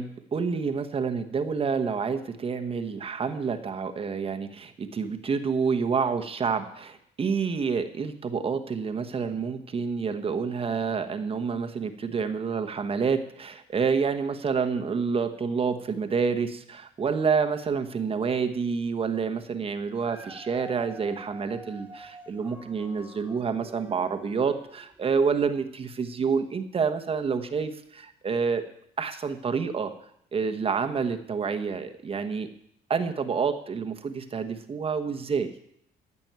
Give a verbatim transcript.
قُل لي مثلًا الدولة لو عايزة تعمل حملة توع آآ يعني ت يبتدوا يوعّوا الشعب، إيه إيه الطبقات اللي مثلًا ممكن يلجأوا لها إن هم مثلًا يبتدوا يعملوا لها الحملات، آآ يعني مثلًا الطلاب في المدارس والّا مثلًا في النوادي والّا مثلًا يعملوها في الشارع زي الحملات ال اللي ممكن ينزّلوها مثلًا بعربيات آآ والّا من التلفزيون؟ أنت مثلًا لو شايف آآ أحسن طريقة آآ لعمل التوعية، يعني أنهي طبقات اللي المفروض يستهدفوها وإزاي؟